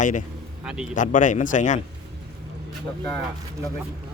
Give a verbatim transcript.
เลยตัดบ่ได้มันใส่งานแล้วก็เราไป